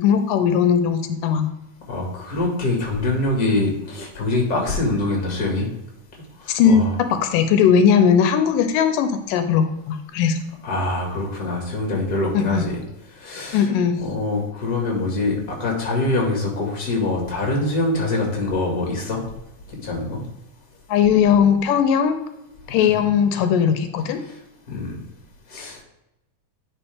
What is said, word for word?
등록하고 이러는 경우 진짜 많아. 아, 그렇게 경쟁력이 경쟁이 빡센 운동이었나, 수영이? 와. 진짜 빡세. 그리고 왜냐하면 한국의 수영장 자체가 별로 없다. 그래서. 아, 그렇구나. 수영장이 별로 없긴 응, 하지. 응, 응. 어, 그러면 뭐지? 아까 자유형 했었고, 혹시 뭐 다른 수영 자세 같은 거 뭐 있어? 괜찮은 거? 자유형, 평형, 배영, 접영 이렇게 있거든? 음,